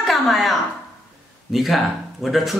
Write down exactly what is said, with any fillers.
干嘛呀？你看我这出。